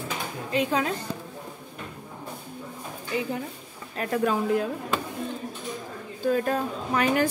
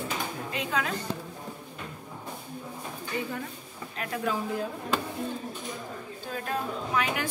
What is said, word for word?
এইখানে এইখানে একটা গ্রাউন্ডে যাবে, তো এটা মাইনাস